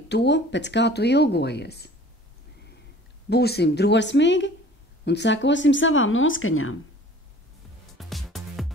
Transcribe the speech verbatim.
to, pēc kā tu ilgojies. Būsim drosmīgi un sekosim savām noskaņām.